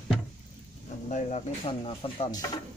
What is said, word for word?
Đây là cái phần phân tần.